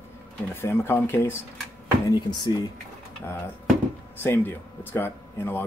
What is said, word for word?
in a Famicom case, and you can see uh, same deal. It's got analog